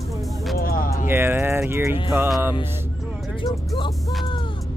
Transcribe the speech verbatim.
Yeah, man, here he comes.